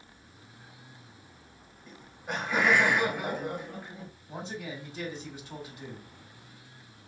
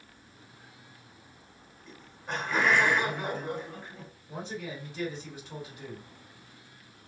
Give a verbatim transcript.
Once again he did as he was told to do.